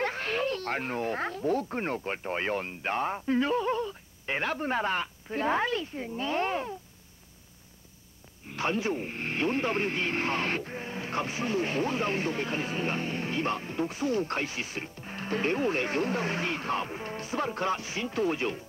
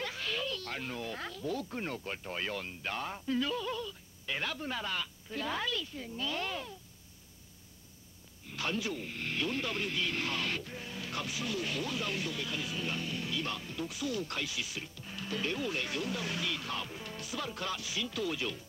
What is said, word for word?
あの、僕のこと読んだの選ぶならプラビスね。誕生 フォーダブリューディー ターボ、革新のオールラウンドメカニズムが今独走を開始する。レオーネ フォーダブリューディー ターボ、スバルから新登場。